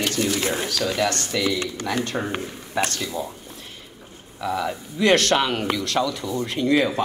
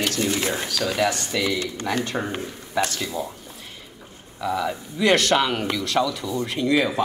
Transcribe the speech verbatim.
It's New Year, so that's the Lantern Festival. 月上柳梢头，人月黄。